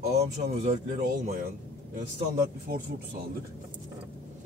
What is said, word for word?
ağam şam özellikleri olmayan yani standart bir Ford Focus aldık.